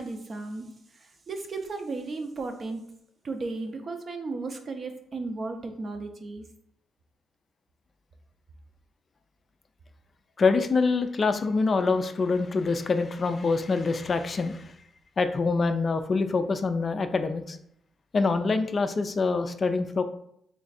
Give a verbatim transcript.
Realism. These skills are very important today because when most careers involve technologies, Traditional classroom you know, allows students to disconnect from personal distraction at home and uh, fully focus on uh, academics. In online classes, uh, studying from